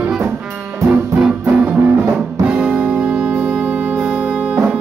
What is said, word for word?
(no speech)